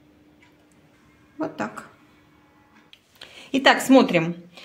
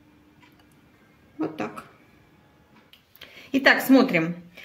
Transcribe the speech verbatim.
Вот так. Итак, смотрим.